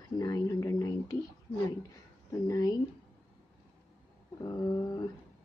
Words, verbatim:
nine hundred ninety-nine. So nine uh,